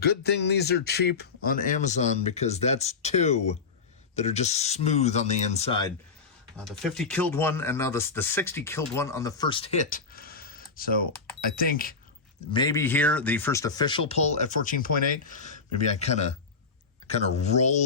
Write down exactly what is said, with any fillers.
Good thing these are cheap on Amazon, because that's two that are just smooth on the inside. Uh, the fifty killed one, and now this, the sixty killed one on the first hit. So I think maybe here, the first official pull at fourteen point eight, maybe I kind of kind of roll